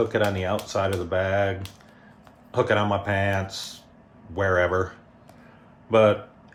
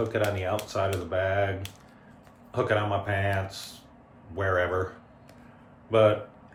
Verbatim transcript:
Hook it on the outside of the bag, hook it on my pants, wherever. But